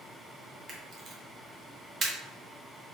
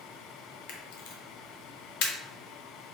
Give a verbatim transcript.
(no speech)